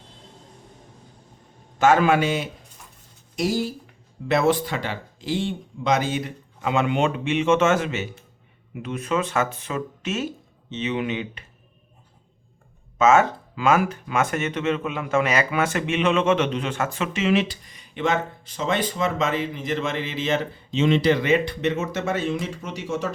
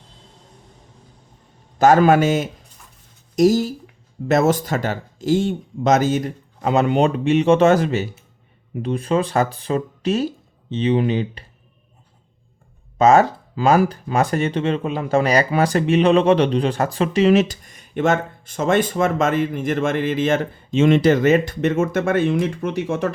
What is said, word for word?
তার মানে এই ব্যবস্থাটার এই বাড়ির আমার মোট বিল কত আসবে? দুশো সাতষট্টি ইউনিট পার মান্থ, মাসে যেহেতু বের করলাম, তার মানে এক মাসে বিল হলো কত? দুশো সাতষট্টি ইউনিট। এবার সবাই সবার বাড়ির নিজের বাড়ির এরিয়ার ইউনিটের রেট বের করতে পারে, ইউনিট প্রতি কত